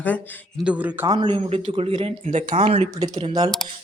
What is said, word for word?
இந்த ஒரு காணொளியை முடித்துக் கொள்கிறேன். இந்த காணொளி பிடித்திருந்தால்